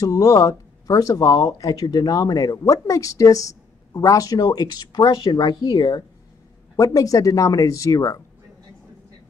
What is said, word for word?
to look, first of all, at your denominator. What makes this rational expression right here, what makes that denominator zero?